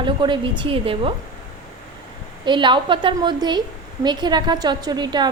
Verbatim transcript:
ভালো করে বিছিয়ে দেব। এই লাউ পাতার মধ্যেই মেখে রাখা চচ্চড়িটা